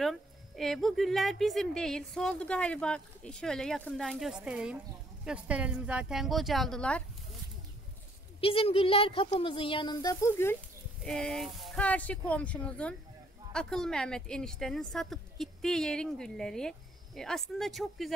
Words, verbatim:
E, bu güller bizim değil. Soldu galiba. Şöyle yakından göstereyim. Gösterelim zaten. Kocaldılar. Bizim güller kapımızın yanında. Bu gül e, karşı komşumuzun Akıl Mehmet eniştenin satıp gittiği yerin gülleri. E, aslında çok güzel.